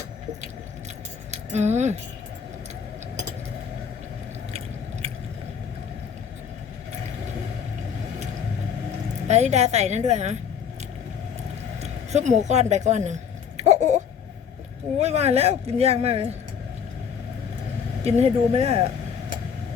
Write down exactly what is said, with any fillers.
อืมปาริดาใส่นั่นด้วยฮะซุปหมูก้อนไปก้อนหนึ่งโอ้โอ้โอ้ยมาแล้วกินยากมากเลยกินให้ดูไม่ได้อะ